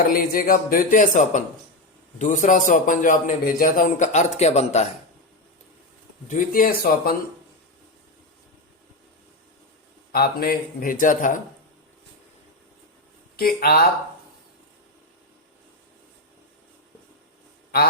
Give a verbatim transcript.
कर लीजिएगा। द्वितीय सोपान, दूसरा सोपान जो आपने भेजा था उनका अर्थ क्या बनता है? द्वितीय सोपान आपने भेजा था कि आप